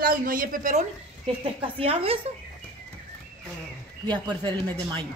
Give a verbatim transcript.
Y no hay el peperón que está escaseando eso. Y es por ser el mes de mayo.